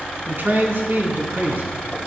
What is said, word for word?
The train's speed decreased.